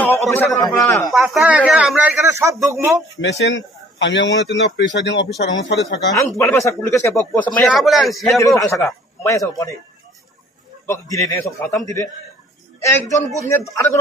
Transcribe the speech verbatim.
পাঁচটা একে আমরা এখানে সব দেখব মেশিন আমি মনে তিন প্রিসাইডিং অফিসার আমার সাথে থাকা আং বলে বাসা পুলিশ কে বস মাই বলে আং সিয়া বলে থাকা মাই সব পড়ে বক দিলে সব খতম দিলে একজন বুঝ আরে